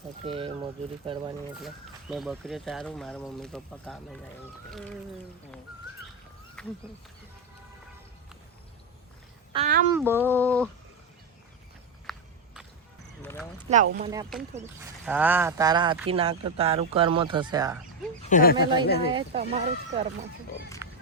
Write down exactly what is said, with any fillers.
કે મજૂરી કરવાની એટલે મેં બકરીઓ ચારું, મારા મમ્મી પપ્પા કામે જાય એવું છે. આંબો લાવો મને આપણ થોડું. હા તારા હાથી નાખ તો તારું કર્મ થશે. આ તમે લઈને આયા તમારું જ કર્મ છે.